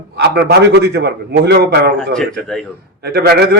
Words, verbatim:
আপনার ভাবিকেও দিতে পারবেন, মহিলাকেও ব্যবহার করতে পারবেন। এটা ব্যাটারি